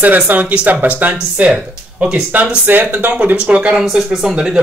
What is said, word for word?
Essa expressão aqui está bastante certa. Ok, estando certa, então podemos colocar a nossa expressão da lei de